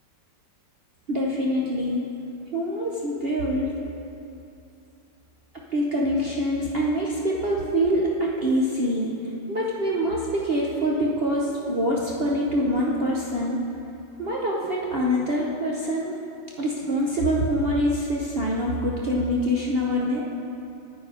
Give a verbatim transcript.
Definitely. Humans build connections and makes people feel uneasy. But we must be careful because what's funny to one person might offend another person. Responsible humor is a sign of good communication awareness.